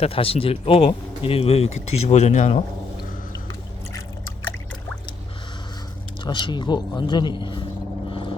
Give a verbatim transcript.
이따 다시 이제 어? 얘 왜 이렇게 뒤집어졌냐 너? 자식 이거 완전히